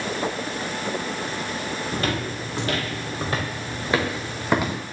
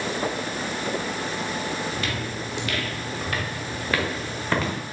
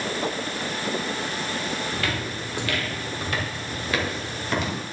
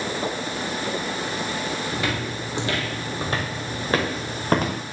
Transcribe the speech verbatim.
(no speech)